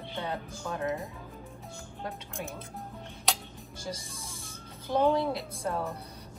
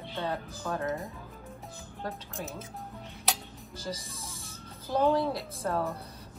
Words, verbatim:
that butter, whipped cream, just flowing itself